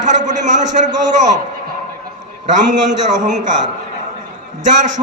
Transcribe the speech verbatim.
আঠারো কোটি মানুষের গৌরব, রামগঞ্জের অহংকার, যার